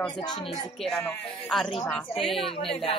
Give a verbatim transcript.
rose cinesi che erano arrivate nel,